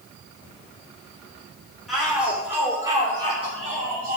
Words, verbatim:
Ow! Ow! Ow! Ow!